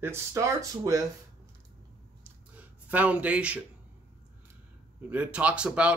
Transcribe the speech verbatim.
It starts with foundation. It talks about